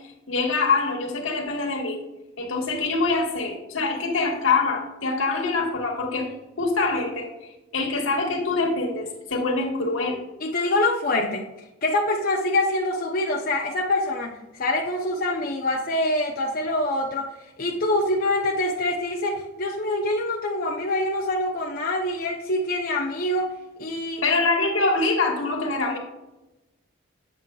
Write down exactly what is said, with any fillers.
llega, ah, no, yo sé que depende de mí, entonces, ¿qué yo voy a hacer? O sea, es que te acaban, te acaban de una forma, porque justamente el que sabe que tú dependes se vuelve cruel. Y te digo lo fuerte, que esa persona sigue haciendo su vida, o sea, esa persona sale con sus amigos, hace esto, hace lo otro, y tú simplemente te estresas y dices, Dios mío, ya yo no tengo amigos, yo no salgo con nadie, y él sí tiene amigos, y... Pero nadie te obliga a tú no tener amigos.